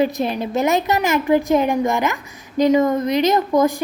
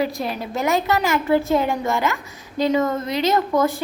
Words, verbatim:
Activate చేయండి. Bell icon activate చేయడం ద్వారా నేను వీడియో పోస్ట్